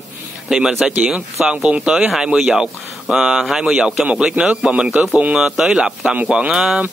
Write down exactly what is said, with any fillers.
thì mình sẽ chuyển son phun tới hai mươi giọt, à, hai mươi giọt cho một lít nước, và mình cứ phun tới lặp tầm khoảng